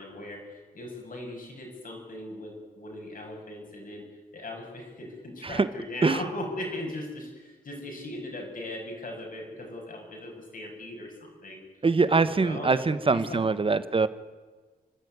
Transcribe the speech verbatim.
where it was a lady, she did something with one of the elephants, and then the elephant tracked her down, and just just she ended up dead because of it, because those elephants, it was a stampede or something. Yeah, I seen I seen something similar to that too.